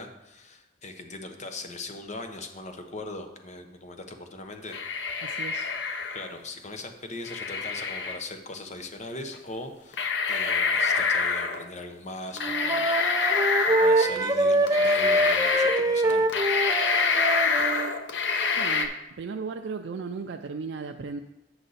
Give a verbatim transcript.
eh, que entiendo que estás en el segundo año, si mal no recuerdo, que me, me comentaste oportunamente. Así es. Claro, si con esa experiencia ya te alcanza como para hacer cosas adicionales o eh, necesitas todavía aprender algo más como, como para salir, digamos, con algo de proyecto personal. En primer lugar, creo que uno nunca termina de aprender.